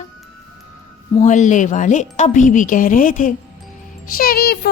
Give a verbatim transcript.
मोहल्ले वाले अभी भी कह रहे थे, शरीफ